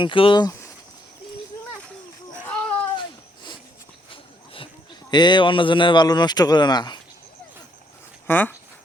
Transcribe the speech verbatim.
अंकुल ए अन्यजনের বালু নষ্ট করে না। হ্যাঁ